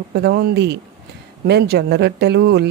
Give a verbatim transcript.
పదం ఉంది. మేము జొన్న రొట్టెలు